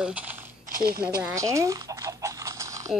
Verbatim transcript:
here's my ladder. And